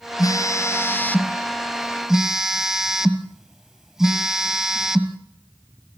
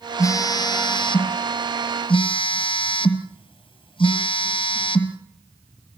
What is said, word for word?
(no speech)